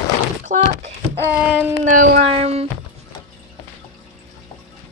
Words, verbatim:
clock and the alarm